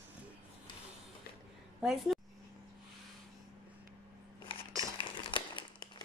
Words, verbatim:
Mas não